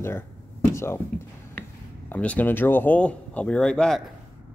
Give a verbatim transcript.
there. So I'm just going to drill a hole. I'll be right back.